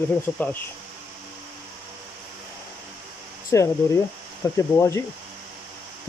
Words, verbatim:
ألفين وستة عشر. صيانة دورية، تركيب بواجي،